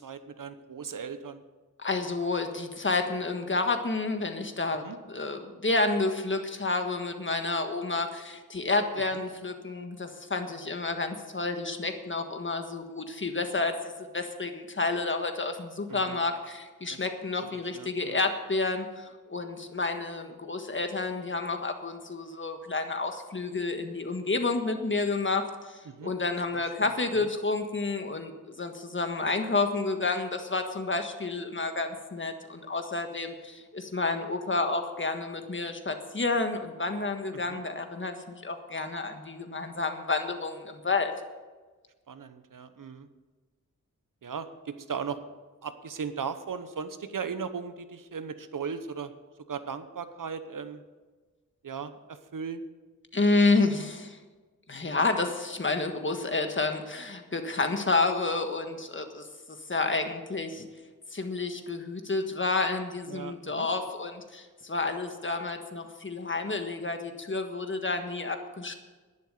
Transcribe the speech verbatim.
Zeit mit deinen Großeltern? Also, die Zeiten im Garten, wenn ich da, Mhm. äh, Beeren gepflückt habe mit meiner Oma, die Mhm. Erdbeeren pflücken, das fand ich immer ganz toll. Die schmeckten auch immer so gut, viel besser als diese wässrigen Teile da heute aus'm Mhm. Supermarkt. Die Das schmeckten noch wie stimmt, ja. richtige Erdbeeren. Und meine Großeltern, die haben auch ab und zu so kleine Ausflüge in die Umgebung mit mir gemacht. Und Mhm. dann haben wir Ach schön. Kaffee Mhm. getrunken und sind zusammen einkaufen gegangen. Das war zum Beispiel immer ganz nett. Und außerdem ist mein Opa auch gerne mit mir spazieren und wandern gegangen. Mhm. Da erinnere ich mich auch gerne an die gemeinsamen Wanderungen im Wald. Spannend, ja. Mhm. Ja, gibt's da auch noch, abgesehen davon, sonstige Erinnerungen, die dich, äh, mit Stolz oder sogar Dankbarkeit, ähm, ja, erfüllen? Hm, ja, dass ich meine Großeltern gekannt habe und, äh, dass es ja eigentlich ziemlich behütet war in Ja. diesem Mhm. Dorf und es war alles damals noch viel heimeliger. Die Tür wurde da nie abgesch